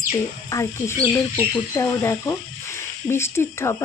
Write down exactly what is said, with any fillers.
আর কি সুন্দর পুকুরটাও দেখো, বৃষ্টির ঠপা